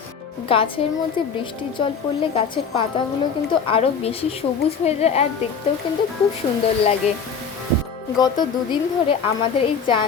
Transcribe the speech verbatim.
গাছের মধ্যে বৃষ্টির জল পড়লে গাছের পাতাগুলো কিন্তু আরও বেশি সবুজ হয়ে যায় আর দেখতেও কিন্তু খুব সুন্দর লাগে। গত দুদিন ধরে আমাদের এই চা